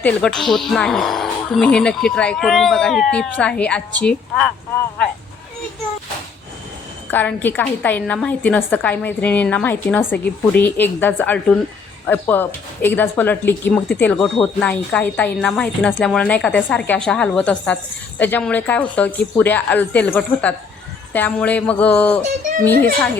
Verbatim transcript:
तेलकट होत नाही. तुम्ही हे नक्की ट्राय करून बघा. ही टिप्स आहे आजची, कारण की काही ताईंना माहिती नसतं, काही मैत्रिणींना माहिती नसतं की पुरी एकदाच आलटून प एकदाच पलटली की मग ती तेलकट होत नाही. काही ताईंना माहिती नसल्यामुळे नाही का त्या सारख्या अशा हलवत असतात. त्याच्यामुळे काय होतं की पुऱ्या तेलकट होतात. त्यामुळे मग मी हे सांगितलं